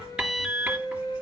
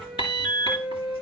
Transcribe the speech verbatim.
(no speech)